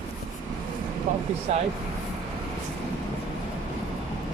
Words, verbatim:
But this side.